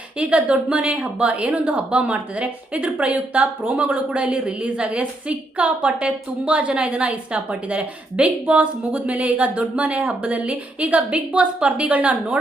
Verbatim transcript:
ಈಗ ದೊಡ್ಡ ಮನೆ ಹಬ್ಬ ಏನೊಂದು ಹಬ್ಬ ಮಾಡ್ತಿದ್ದಾರೆ, ಇದ್ರ ಪ್ರಯುಕ್ತ ಪ್ರೋಮೋಗಳು ಕೂಡ ಇಲ್ಲಿ ರಿಲೀಸ್ ಆಗಿದೆ. ಸಿಕ್ಕಾಪಟ್ಟೆ ತುಂಬಾ ಜನ ಇದನ್ನ ಇಷ್ಟಪಟ್ಟಿದ್ದಾರೆ. ಬಿಗ್ ಬಾಸ್ ಮುಗಿದ್ಮೇಲೆ ಈಗ ದೊಡ್ಡ ಮನೆ ಹಬ್ಬದಲ್ಲಿ ಈಗ ಬಿಗ್ ಬಾಸ್ ಸ್ಪರ್ಧಿಗಳನ್ನ ನೋಡ